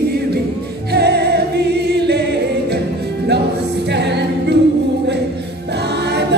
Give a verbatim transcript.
Heavy laden, lost and ruined by